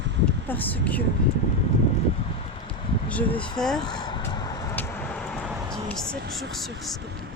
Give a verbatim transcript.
parce que je vais faire du sept jours sur sept.